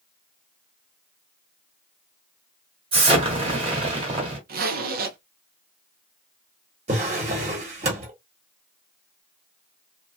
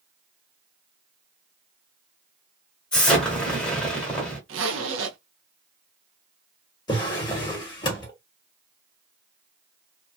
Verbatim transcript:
(no speech)